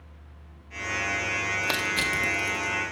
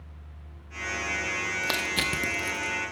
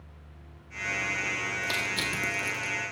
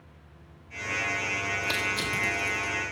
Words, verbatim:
(no speech)